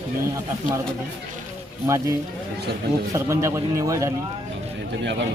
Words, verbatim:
मी आकाश मार्गदे माझी उपसरपंचापदी निवड झाली.